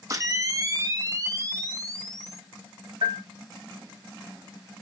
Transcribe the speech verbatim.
(no speech)